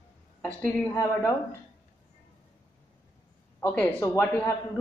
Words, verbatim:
Still you have a doubt? Okay, so what you have to do?